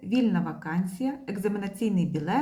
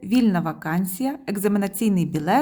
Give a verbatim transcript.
вільна вакансія, екзаменаційний білет.